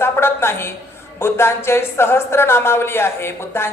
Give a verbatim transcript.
सापडत नाही. बुद्धांचे सहस्त्र नामावली आहे. बुद्धांचे